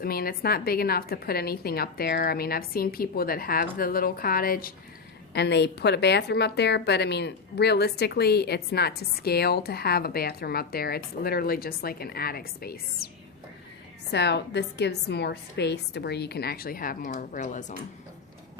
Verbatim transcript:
I mean, it's not big enough to put anything up there. I mean, I've seen people that have the little cottage and they put a bathroom up there, but I mean, realistically, it's not to scale to have a bathroom up there. It's literally just like an attic space. So this gives more space to where you can actually have more realism.